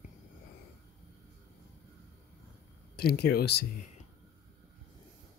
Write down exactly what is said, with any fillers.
Thank you, O C.